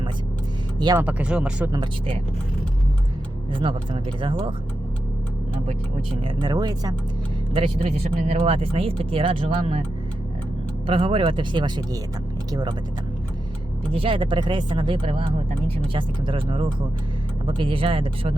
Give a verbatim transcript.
Я вам покажу маршрут номер чотири. Знову автомобіль заглох. Мабуть, дуже нервується. До речі, друзі, щоб не нервуватись на іспиті, раджу вам проговорювати всі ваші дії, там, які ви робите там. Під'їжджає до перехрестя, надаю перевагу там, іншим учасникам дорожнього руху, або під'їжджає до пішохідного